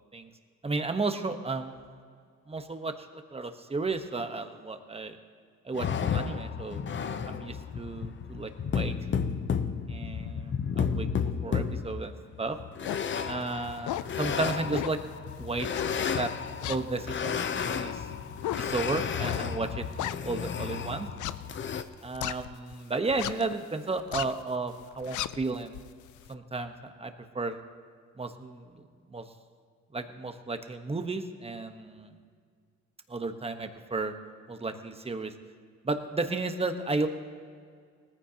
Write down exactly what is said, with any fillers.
things. I mean, I'm also um I'm also watch like a lot of series. Uh, I, what I I watch some anime, so I'm used to to like wait and and wait for, for episode and stuff. Uh, sometimes I just like wait that all the season is is over and, and watch it all the all in once. Um, but yeah, I think that depends on, uh, of how I'm feeling. Sometimes I I prefer most most like most likely movies, and other time I prefer most likely series. But the thing is that I